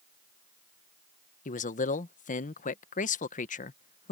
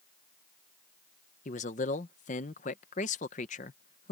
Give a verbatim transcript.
He was a little, thin, quick, graceful creature,